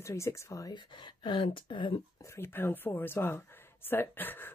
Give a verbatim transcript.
three sixty-five and um, three pounds four as well. So